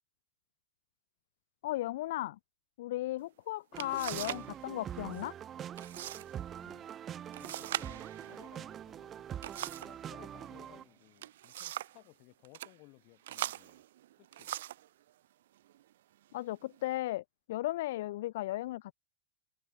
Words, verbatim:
어, 영훈아, 우리 후쿠오카 여행 갔던 거 기억나? 습하고 되게 더웠던 걸로 기억하는데, 그치? 맞아, 그때 여름에 여- 우리가 여행을